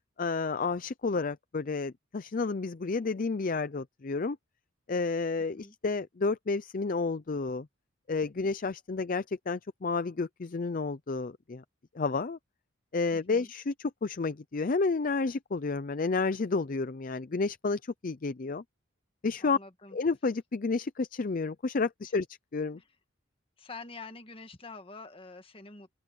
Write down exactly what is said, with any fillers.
Eee, aşık olarak, böyle, "Taşınalım biz buraya." dediğim bir yerde oturuyorum. Hı Eee, hı. işte, dört mevsimin olduğu, eee, güneş açtığında gerçekten çok mavi gökyüzünün olduğu bir ha hava, Hı eee, ve hı. şu çok hoşuma gidiyor, hemen enerjik oluyorum ben, enerji doluyorum yani. Güneş bana çok iyi geliyor ve şu an Anladım. en ufacık bir güneşi kaçırmıyorum. Koşarak dışarı çıkıyorum. Sen, yani, güneşli hava, eee, seni mut